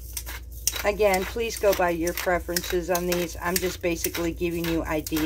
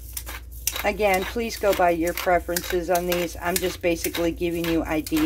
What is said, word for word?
Again, please go by your preferences on these. I'm just basically giving you ideas.